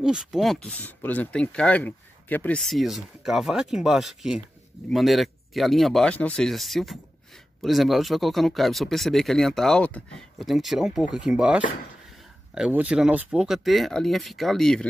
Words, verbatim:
Uns pontos, por exemplo, tem caibro que é preciso cavar aqui embaixo aqui, de maneira que a linha baixa, né? Ou seja, se eu, por exemplo, eu estiver colocando o caibro, se eu perceber que a linha está alta, eu tenho que tirar um pouco aqui embaixo, aí eu vou tirando aos poucos até a linha ficar livre.